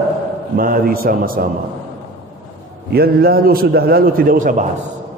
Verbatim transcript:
mari sama-sama. Yan lalo sudah lalo tidak usah bahas.